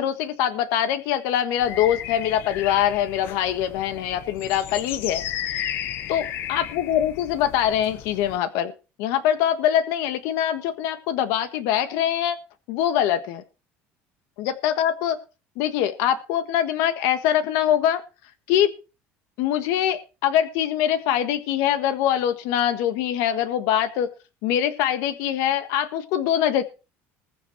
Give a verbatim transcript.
भरोसे के साथ बता रहे हैं कि अगला मेरा दोस्त है, मेरा परिवार है, मेरा भाई है, बहन है या फिर मेरा कलीग है, तो आप वो भरोसे से बता रहे हैं चीज़ें वहाँ पर। यहाँ पर तो आप गलत नहीं है, लेकिन आप जो अपने आप को दबा के बैठ रहे हैं, वो गलत है। जब तक आप देखिए, आपको अपना दिमाग ऐसा रखना होगा कि मुझे अगर चीज़ मेरे फ़ायदे की है, अगर वो आलोचना जो भी है, अगर वो बात मेरे फ़ायदे की है, आप उसको दो नज़र